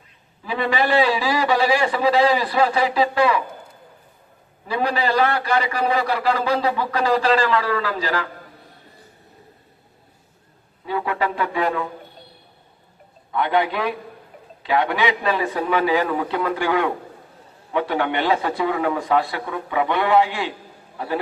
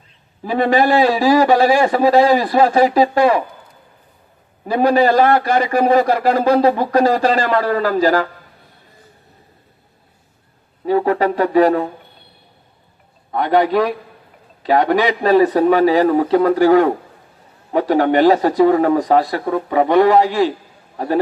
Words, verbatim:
ನಿಮ್ಮ ಮೇಲೆ ಇಡೀ ಬಲಗೈ ಸಮುದಾಯ ವಿಶ್ವಾಸ ಇಟ್ಟಿತ್ತು. ನಿಮ್ಮನ್ನ ಎಲ್ಲಾ ಕಾರ್ಯಕ್ರಮಗಳು ಕರ್ಕೊಂಡು ಬಂದು ಬುಕ್ ಅನ್ನು ವಿತರಣೆ ಮಾಡಿದ್ರು ನಮ್ಮ ಜನ. ನೀವು ಕೊಟ್ಟಂತದ್ದೇನು? ಹಾಗಾಗಿ ಕ್ಯಾಬಿನೆಟ್ ನಲ್ಲಿ ಸನ್ಮಾನ್ಯ ಏನು ಮುಖ್ಯಮಂತ್ರಿಗಳು ಮತ್ತು ನಮ್ಮೆಲ್ಲ ಸಚಿವರು, ನಮ್ಮ ಶಾಸಕರು ಪ್ರಬಲವಾಗಿ ಅದನ್ನ